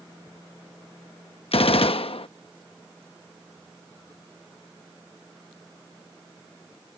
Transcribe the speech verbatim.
(no speech)